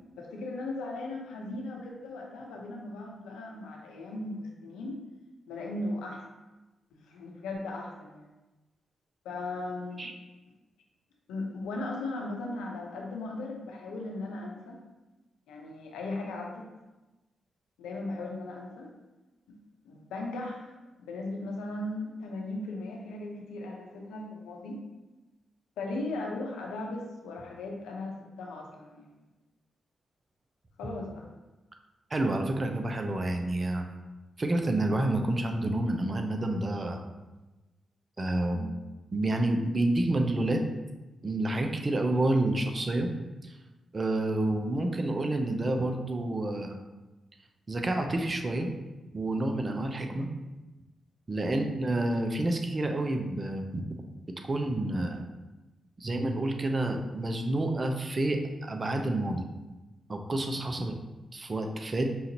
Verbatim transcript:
بافتكر ان انا زعلانه وحزينه وكده وقتها، بعدين لما بقعد بقى مع الايام والسنين بلاقي انه احسن. يعني بجد احسن يعني. ف م- وانا اصلا عامه على قد ما اقدر بحاول ان انا انسى، يعني اي حاجه عدت دايما بحاول ان انا انسى. بنجح بنسبه مثلا ثمانين في المية. في المية في حاجات كتير انا نسيتها في الماضي، فليه اروح ادعبس ورا حاجات انا سبتها اصلا يعني؟ خلاص بقى. حلو، على فكرة إجابة حلوة يعني. آه، فكرة إن الواحد ما يكونش عنده نوع من أنواع الندم ده، آه، يعني بيديك مدلولات لحاجات كتير قوي جوه الشخصية. آه، وممكن نقول إن ده برضو آه، ذكاء عاطفي شوية، ونوع من أنواع الحكمة. لأن آه، في ناس كتيرة قوي ب- بتكون آه، زي ما نقول كده مزنوقة في أبعاد الماضي، أو قصص حصلت في وقت فات